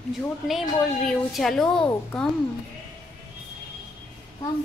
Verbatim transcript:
झूठ नहीं बोल रही हूँ, चलो कम कम